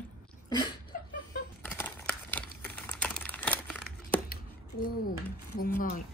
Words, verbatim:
오, 뭔가